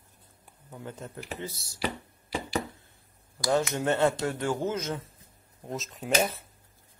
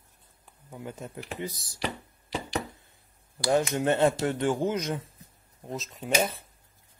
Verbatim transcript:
On va mettre un peu plus. Là, je mets un peu de rouge, rouge primaire.